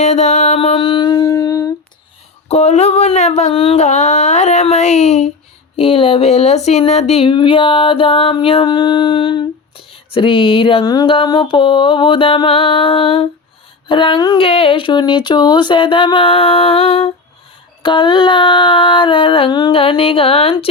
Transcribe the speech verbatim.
ధామం కొలువున బంగారమై ఇలా వెలసిన దివ్యాదామ్యం శ్రీరంగము పోవుదమా రంగేశుని చూసెదమా కల్లార రంగని గాంచి